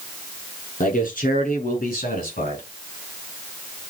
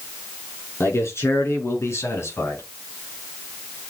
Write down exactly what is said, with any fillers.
I guess Charity will be satisfied.